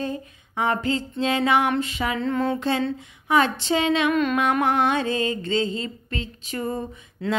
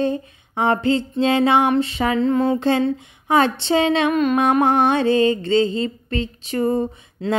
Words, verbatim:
അഭിജ്ഞനാം Shanmughan അച്ഛനം മമാരെ ഗ്രഹിപ്പിച്ചു